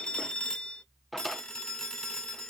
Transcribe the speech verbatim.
(no speech)